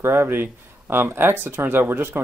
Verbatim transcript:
gravity um, x, it turns out we're just going